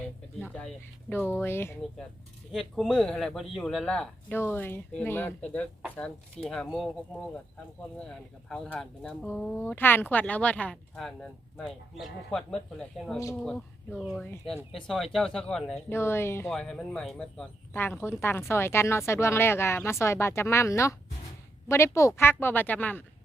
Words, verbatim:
ก็ดีใจโดยอันนี้ก็เฮ็ดคู่มืออะไรบ่ได้อยู่แล้วล่ะโดยตื่นมาแต่ดึก สาม สี่ ห้าโมง หกโมงก็ทำความสะอาดก็เผาถ่านไปนำโอ้ถ่านขวดแล้วบ่ถ่านถ่านนั่นไม่มันขวดหมดพุ่นแหละจังน้อยก็ขวดโดยนั่นไปซอยเจ้าซะก่อนเลยโดยปล่อยให้มันใหม่หมดก่อนต่างคนต่างซอยกันเนาะสะดวกแล้วก็มาซอยบาดจำม่ำเนาะบ่ได้ปลูกผักบ่บาดจำม่ำ